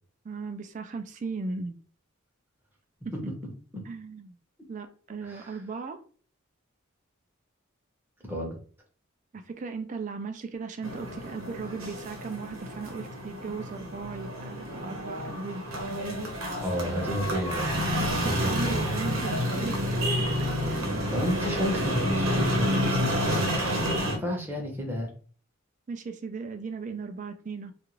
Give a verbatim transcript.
آه بساعة خمسين. لا، آه أربعة. غلط. على فكرة انت اللي عملت كده، عشان انت قلت لي قلب الراجل بيساع كام واحدة، فانا قلت بيتجوز أربعة، يبقى أربع قلوب. اه بعدين كده. ماشي يبقى ممكن سؤالي. اه مفيش ما ينفعش يعني كده. ماشي يا سيدي، ادينا بقينا أربعة اتنين اهو.